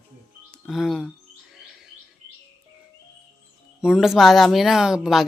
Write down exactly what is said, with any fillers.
हां म्हणूनच माझा आम्ही ना बाग